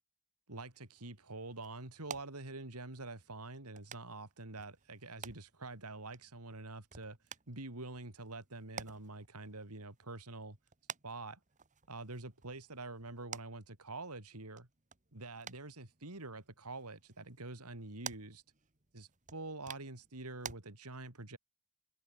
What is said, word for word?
like to keep hold on to a lot of the hidden gems that I find, and it's not often that, as you described, I like someone enough to be willing to let them in on my kind of, you know, personal spot. Uh, there's a place that I remember when I went to college here that there's a theater at the college that it goes unused. This full audience theater with a giant projector.